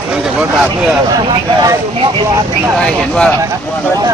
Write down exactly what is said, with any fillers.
ลงจากรถมาเพื่อให้เห็นว่า